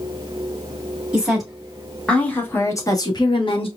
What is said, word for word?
He said, I have heard that superior men